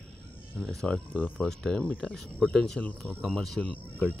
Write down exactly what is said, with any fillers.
and I saw it for the first time. It has potential for commercial cultivation.